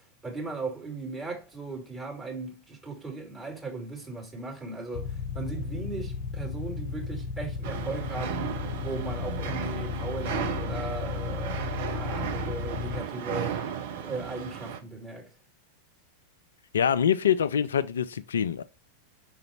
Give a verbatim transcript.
bei denen man auch irgendwie merkt, so, die haben einen strukturierten Alltag und wissen, was sie machen. Also man sieht wenig Personen, die wirklich echten Erfolg haben, wo man auch irgendwie faul hat oder äh, negative äh, Eigenschaften bemerkt. Ja, mir fehlt auf jeden Fall die Disziplin.